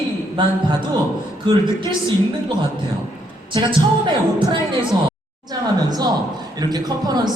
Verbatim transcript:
만 봐도 그걸 느낄 수 있는 것 같아요. 제가 처음에 오프라인에서 성장하면서 이렇게 컨퍼런스